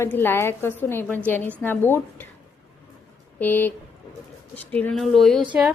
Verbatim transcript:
લાયક કશું નહીં, પણ જેનિસના બૂટ, એક સ્ટીલનું લોયું છે,